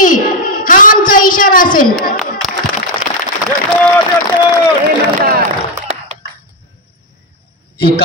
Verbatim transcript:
हा आमचा इशारा असेल.